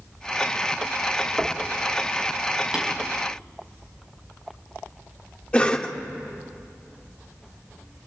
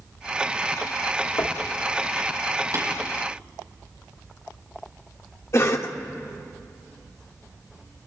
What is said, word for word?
(no speech)